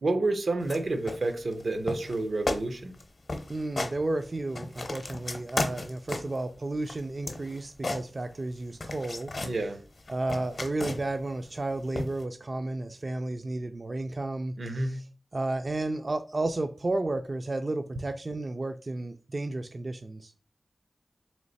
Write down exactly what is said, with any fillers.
What were some negative effects of the Industrial Revolution? Mm, there were a few, unfortunately. Uh, you know, first of all, pollution increased because factories used coal. Yeah. Uh, a really bad one was child labor was common as families needed more income. Hmm. Uh, and al- also, poor workers had little protection and worked in dangerous conditions.